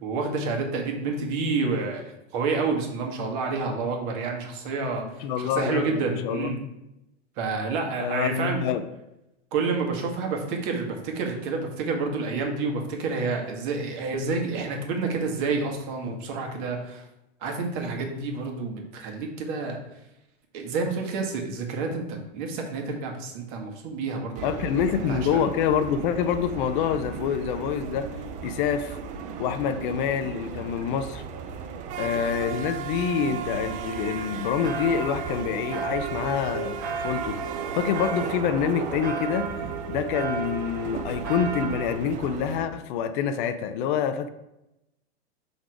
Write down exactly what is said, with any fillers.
وواخده شهادات تقدير. البنت دي قويه قوي، بسم الله ما شاء الله عليها، الله اكبر، يعني شخصيه ما شاء شخصيه الله، حلوه جدا. ما شاء الله. امم فلا يعني فاهم. انا كل ما بشوفها بفتكر بفتكر كده، بفتكر برضو الايام دي، وبفتكر هي ازاي، هي ازاي احنا كبرنا كده ازاي اصلا وبسرعه كده. عارف انت الحاجات دي برضو بتخليك كده زي ما تقول كده، ذ- ذكريات انت نفسك ان هي ترجع، بس انت مبسوط بيها برضو اه يعني بتلمسك انت من جوه عشان. كده برضه. فاكر برضه في موضوع ذا ذا فويس ده، إساف وأحمد جمال اللي كان من مصر. آه الناس دي، انت ال- البرامج دي الواحد كان بيعيش عايش معاها طفولته. فاكر برضه في برنامج تاني كده، ده كان أيقونة البني آدمين كلها في وقتنا ساعتها، اللي هو فاكر